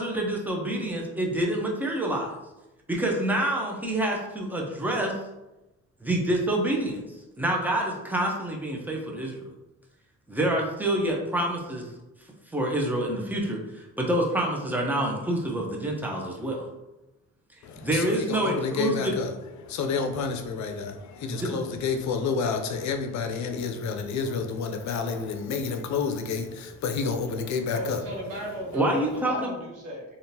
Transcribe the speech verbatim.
their disobedience, it didn't materialize. Because now he has to address the disobedience. Now God is constantly being faithful to Israel. There are still yet promises for Israel in the future, but those promises are now inclusive of the Gentiles as well. There is no exclusive... So they on punishment right now. He just closed the gate for a little while to everybody in Israel, and Israel is the one that violated and made him close the gate, but he gonna open the gate back up. Why are you talking?